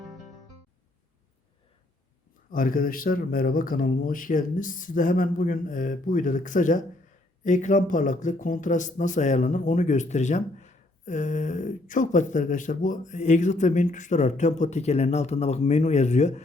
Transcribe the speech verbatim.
Arkadaşlar merhaba, kanalıma hoş geldiniz. Size hemen bugün e, bu videoda kısaca ekran parlaklığı, kontrast nasıl ayarlanır onu göstereceğim. E, çok basit arkadaşlar. Bu exit ve menü tuşları var. Tempo tekerlerinin altında bakın menü yazıyor.